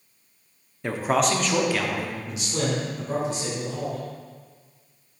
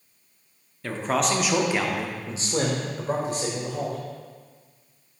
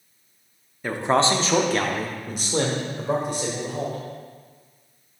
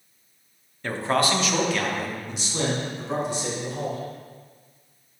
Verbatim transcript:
They were crossing a short gallery when Slim abruptly signaled a halt.